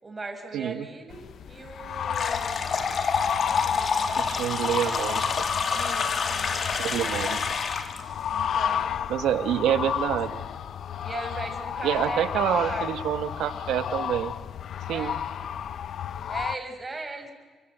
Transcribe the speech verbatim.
O Marshall e a Sim. Lily e o. O Chandler Isso. Então. Mas é, e é verdade. E ao invés de um café. E até aquela hora que eles vão no café também. Sim.